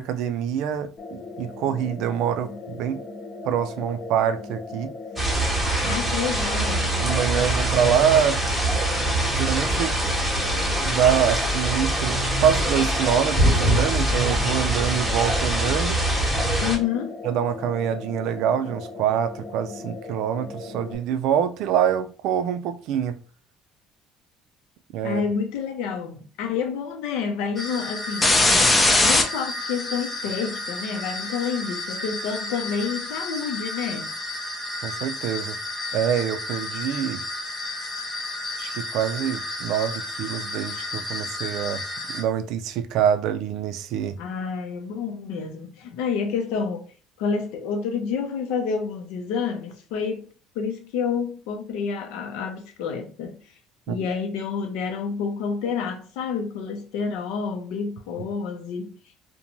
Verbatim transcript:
academia e corrida. Eu moro bem próximo a um parque aqui. De manhã eu vou pra lá, geralmente dá acho que quase dois quilômetros andando, então eu vou andando e volto andando. Uhum. Já dá uma caminhadinha legal de uns quatro, quase cinco quilômetros só de ida e volta, e lá eu corro um pouquinho. É, Ai, muito legal. Aí é bom, né? Vai no, assim, não só questão estética, né? Vai muito além disso. É questão também de saúde, né? com certeza. É, eu perdi acho que quase nove quilos desde que eu comecei a dar uma intensificada ali nesse. Ai, é bom mesmo. Não, e a questão, coleste- outro dia eu fui fazer alguns exames, foi por isso que eu comprei a, a, a bicicleta. E aí deu, deram um pouco alterado, sabe? Colesterol, glicose.